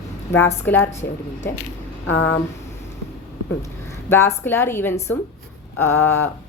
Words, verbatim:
vascular ഒരു minute vascular ഈവൻസും